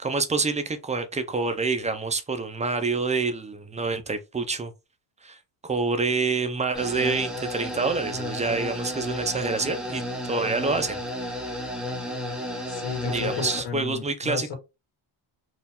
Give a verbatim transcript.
¿Cómo es posible que, co- que cobre, digamos, por un Mario del noventa y pucho, cobre más de veinte treinta dólares? Eso ya digamos que es una exageración y todavía lo hacen. Sí, yo creo que Digamos, juegos muy también clásicos. pasa.